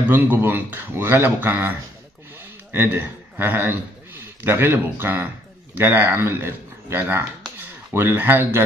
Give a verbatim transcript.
بنجو بنك وغلبوا كمان. ايه ده؟ ده غلبوا كمان. جدع يا عم الاب، جدع. والحاجة